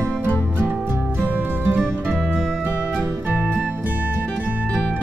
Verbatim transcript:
(no speech)